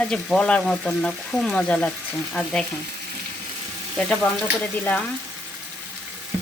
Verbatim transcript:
যে বলার মতন না, খুব মজা লাগছে। আর দেখেন এটা বন্ধ করে দিলাম।